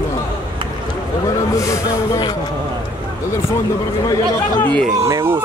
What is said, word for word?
Bien, me gusta.